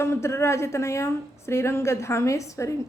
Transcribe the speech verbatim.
సముద్రరాజతనయాం శ్రీరంగధామేశ్వరిం